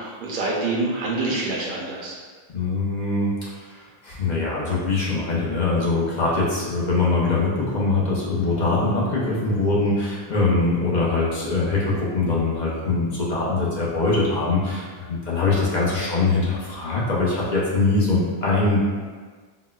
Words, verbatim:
und seitdem handle ich vielleicht anders? Hm, na ja, also wie ich schon meinte, ne, also grad jetzt, äh, wenn man mal wieder mitbekommen hat, dass irgendwo Daten abgegriffen wurden, ähm, oder halt, äh, Hackergruppen dann halt, hm, so Datensätze erbeutet haben, ähm, dann habe ich das Ganze schon hinterfragt, aber ich habe jetzt nie so 'n ein